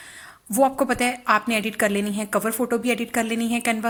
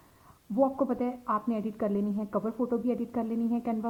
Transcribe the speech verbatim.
वो आपको पता है आपने एडिट कर लेनी है, कवर फोटो भी एडिट कर लेनी है कैनवा